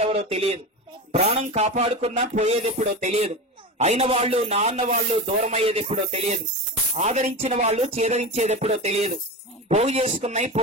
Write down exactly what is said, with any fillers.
ఎవరో తెలియదు, ప్రాణం కాపాడుకున్నా పోయేది ఎప్పుడో తెలియదు, అయిన వాళ్ళు నాన్న వాళ్ళు దూరం అయ్యేది ఎప్పుడో తెలియదు, ఆదరించిన వాళ్ళు చేదరించేది ఎప్పుడో తెలియదు, పోగు చేసుకున్నాయి